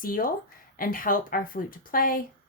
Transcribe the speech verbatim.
seal and help our flute to play.